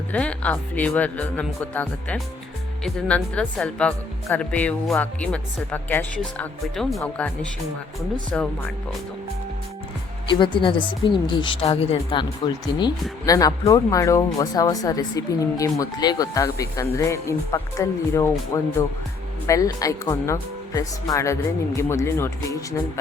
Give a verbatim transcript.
ಆದರೆ ಆ ಫ್ಲೇವರ್ ನಮ್ಗೆ ಗೊತ್ತಾಗುತ್ತೆ. ಇದ್ರ ನಂತರ ಸ್ವಲ್ಪ ಕರಿಬೇವು ಹಾಕಿ ಮತ್ತು ಸ್ವಲ್ಪ ಕ್ಯಾಶ್ಯೂಸ್ ಹಾಕ್ಬಿಟ್ಟು ನಾವು ಗಾರ್ನಿಷಿಂಗ್ ಮಾಡಿಕೊಂಡು ಸರ್ವ್ ಮಾಡ್ಬೋದು. ಇವತ್ತಿನ ರೆಸಿಪಿ ನಿಮಗೆ ಇಷ್ಟ ಆಗಿದೆ ಅಂತ ಅಂದ್ಕೊಳ್ತೀನಿ. ನಾನು ಅಪ್ಲೋಡ್ ಮಾಡೋ ಹೊಸ ಹೊಸ ರೆಸಿಪಿ ನಿಮಗೆ ಮೊದಲೇ ಗೊತ್ತಾಗಬೇಕಂದ್ರೆ ನಿಮ್ಮ ಪಕ್ಕದಲ್ಲಿರೋ ಒಂದು ಬೆಲ್ ಐಕಾನ್ನ ಪ್ರೆಸ್ ಮಾಡಿದ್ರೆ ನಿಮಗೆ ಮೊದಲೇ ನೋಟಿಫಿಕೇಷನಲ್ಲಿ